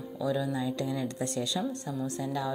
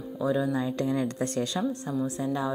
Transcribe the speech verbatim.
ഓരോന്നായിട്ട് ഇങ്ങനെ എടുത്ത ശേഷം സമൂസേൻ്റെ ആ